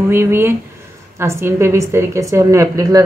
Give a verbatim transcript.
हुई हुई है। आस्तीन पे भी इस तरीके से हमने एप्लिक लगा